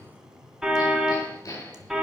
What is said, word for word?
(no speech)